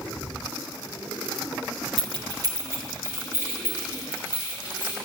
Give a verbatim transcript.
(no speech)